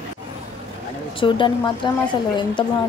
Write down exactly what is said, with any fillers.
చూడడానికి మాత్రం అసలు ఎంత బాగుంది.